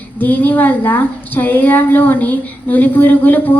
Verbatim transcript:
దీనివల్ల శరీరంలోని నులి పురుగులు